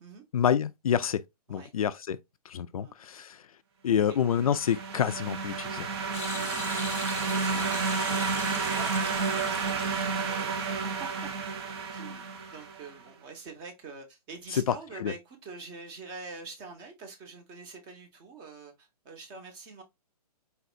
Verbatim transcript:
Mmh mh. Mail, I R C, donc Ouais. I R C, tout simplement Mmh. et heu, bon, bah, maintenant, c'est quasiment plus utilisé. Donc heu, bon, ouais, c'est vrai que et C'est Discord, bah, particulier. écoute, heu, j'ai j'irai jeter un œil parce que je ne connaissais pas du tout, heu heu, je te remercie de m'en